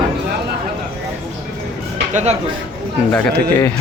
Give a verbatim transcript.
ঢাকা থেকে